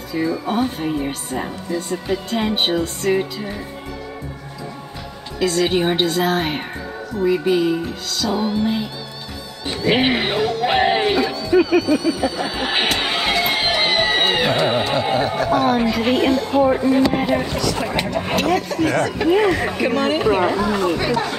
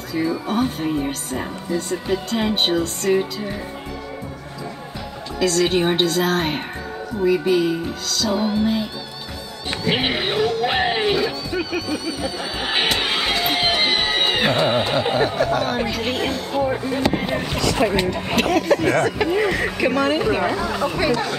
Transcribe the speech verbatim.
to offer yourself as a potential suitor. Is it your desire we be soulmates? In your way! On to the important matters. Quite rude. Yes, yeah. Come on in here.